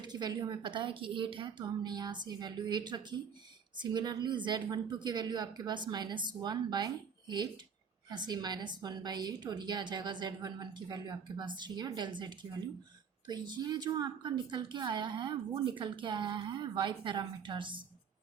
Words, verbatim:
की वैल्यू हमें पता है कि एट है, तो हमने यहाँ से वैल्यू एट रखी। सिमिलरली जेड वन टू की वैल्यू आपके पास माइनस वन बाई एट, ऐसे माइनस वन बाई एट, और ये आ जाएगा जेड वन वन की वैल्यू आपके पास थ्री है, डेल जेड की वैल्यू। तो ये जो आपका निकल के आया है वो निकल के आया है वाई पैरामीटर्स।